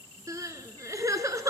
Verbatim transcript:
(no speech)